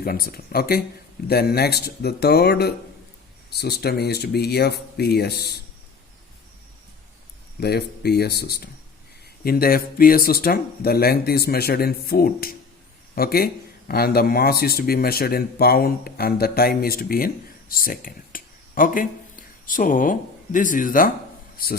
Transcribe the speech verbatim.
consider. Okay, then next the third system is to be F P S, the F P S system. In the F P S system, the length is measured in foot, okay, and the mass is to be measured in pound, and the time is to be in second. Okay, so this is the system.